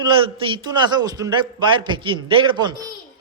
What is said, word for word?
तुला इथून असं उचलून बाहेर फेकीन. दे इकडे फोन.